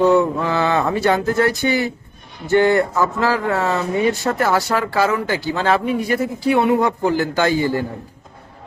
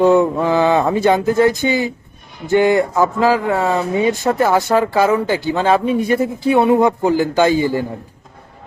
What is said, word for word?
তো আমি জানতে চাইছি যে আপনার মেয়ের সাথে আসার কারণটা কি, মানে আপনি নিজে থেকে কি অনুভব করলেন তাই এলেন আর কি?